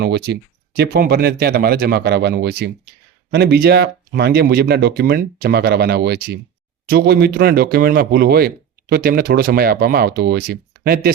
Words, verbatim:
હોય છે, જે ફોર્મ ભરીને ત્યાં તમારે જમા કરાવવાનું હોય છે અને બીજા માંગ્યા મુજબના ડોક્યુમેન્ટ જમા કરાવવાના હોય છે. જો કોઈ મિત્રોને ડોક્યુમેન્ટમાં ભૂલ હોય તો તેમને થોડો સમય આપવામાં આવતો હોય છે અને તે